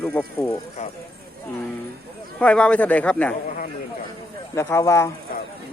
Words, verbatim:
ลูกบักโผครับอืมห้อยว่าไว้เท่าไหร่ครับเนี่ยห้าหมื่นครับราคาว่า